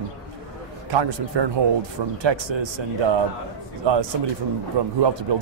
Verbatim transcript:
Congressman Farenthold from Texas and uh, uh, somebody from, from who helped to build